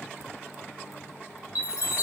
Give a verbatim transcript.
(no speech)